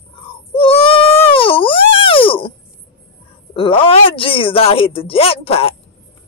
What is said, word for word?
Woo! Woo! Lord Jesus, I hit the jackpot.